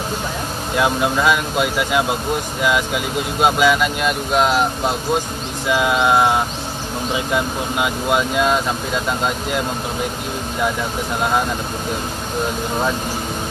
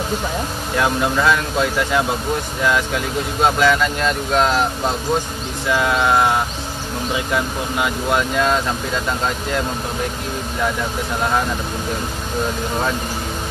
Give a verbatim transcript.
Bagus Pak ya? Ya mudah-mudahan kualitasnya bagus ya, sekaligus juga pelayanannya juga bagus, bisa memberikan purna jualnya sampai datang ke Aceh, memperbaiki bila ada kesalahan ataupun kekeliruan di